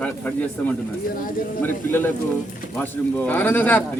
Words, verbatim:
Cut చేస్తామంటున్నారు. మరి పిల్లలకు washroom